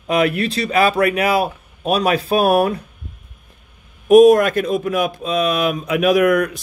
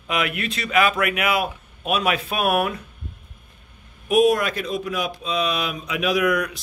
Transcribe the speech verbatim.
uh, YouTube app right now on my phone, or I can open up um, another